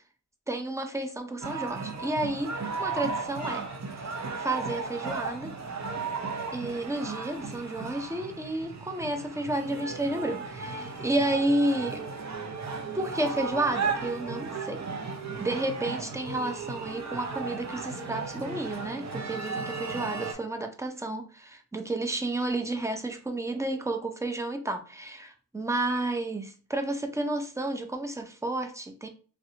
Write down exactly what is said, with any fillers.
tem uma feição por São Jorge. E aí, uma tradição é fazer a feijoada e, no dia de São Jorge e comer essa feijoada dia vinte e três de abril. E aí, por que feijoada? Eu não sei. De repente tem relação aí com a comida que os escravos comiam, né? Porque dizem que a feijoada foi uma adaptação do que eles tinham ali de resto de comida e colocou feijão e tal. Mas, para você ter noção de como isso é forte, tem